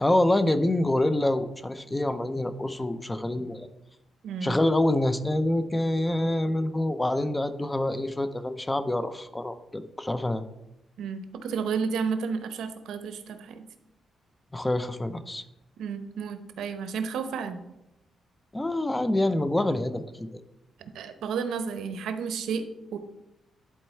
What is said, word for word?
اه والله جايبين غوريلا ومش عارف ايه وعمالين يرقصوا وشغالين. امم. شغال الأول ناس قالك يا من هو، وبعدين ده أدوها بقى إيه شوية أغاني شعبي، قرف قرف بجد مش عارف أنام. امم. فقرة الغزالة دي عامة من أبشع الفقرات اللي شفتها في حياتي. أخويا يخاف منها بس. امم موت، أيوة عشان بتخوف فعلا. آه عادي يعني، مجموعة بني آدم أكيد يعني. بغض النظر يعني حجم الشيء